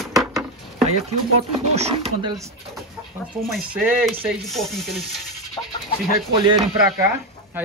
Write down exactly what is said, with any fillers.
Aí aqui eu boto os roxinhos, quando eles, quando for mais seis, seis e pouquinho que eles se recolherem pra cá.